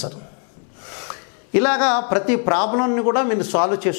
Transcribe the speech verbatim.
ఇలాగా ప్రతి ప్రాబ్లంని కూడా మీరు సాల్వ్ చేసు